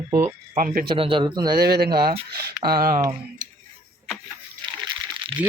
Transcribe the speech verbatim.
పంపించడం జరుగుతుంది. అదేవిధంగా